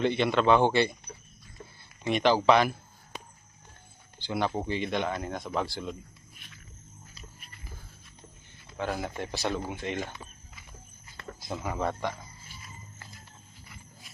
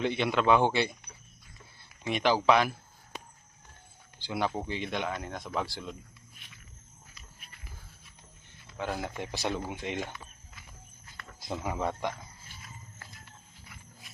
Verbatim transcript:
Wala ikang trabaho kay mangita og paan. So napukoy gidalaan ni nasa bag sulod. Para natay pasalubong sa ila sa mga bata.